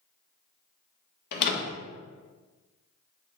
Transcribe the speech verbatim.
(no speech)